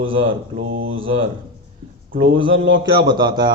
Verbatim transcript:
closure closure closure law क्या बताता है